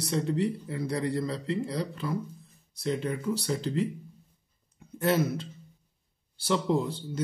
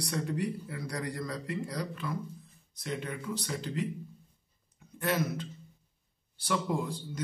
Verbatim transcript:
set B, and there is a mapping F from set A to set B. And suppose